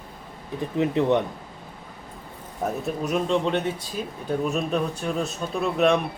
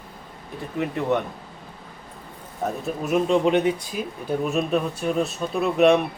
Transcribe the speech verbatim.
এটা twenty one. আর এটার ওজনটাও বলে দিচ্ছি, এটার ওজনটা হচ্ছে হলো সতেরো গ্রাম